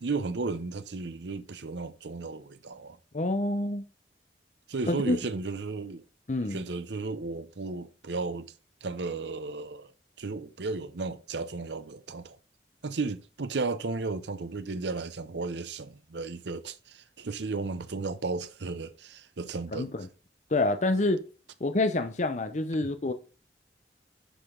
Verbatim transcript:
也有很多人他其实就是不喜欢那种中药的味道啊。哦，所以说有可是，些人就是选嗯，择就是我不不要那个，就是我不要有那种加中药的汤头。那其实不加中药的汤头对店家来讲的话，也省了一个就是用那个中药包的的成本。成本，对啊，但是我可以想象啊，就是如果